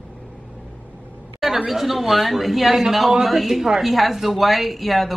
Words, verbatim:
That original one. He has Melody. He has the white. Yeah, the